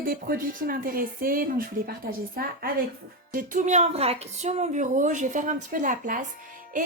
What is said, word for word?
des produits qui m'intéressaient, donc je voulais partager ça avec vous. J'ai tout mis en vrac sur mon bureau, je vais faire un petit peu de la place et